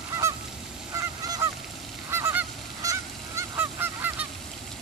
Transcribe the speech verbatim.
(no speech)